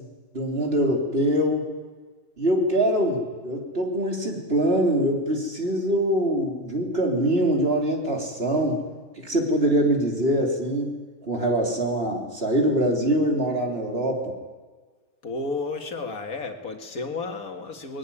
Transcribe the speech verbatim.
do mundo europeu. E eu quero, eu estou com esse plano, eu preciso de um caminho, de uma orientação. O que que você poderia me dizer assim, com relação a sair do Brasil e morar na Europa? Poxa, é, pode ser uma, uma se você